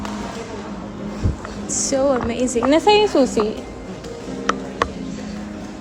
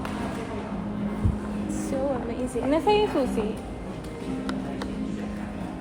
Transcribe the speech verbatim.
So amazing. Nasa yung susi?